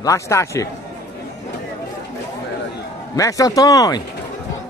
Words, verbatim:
Lá está, Chico. Mestre Antônio.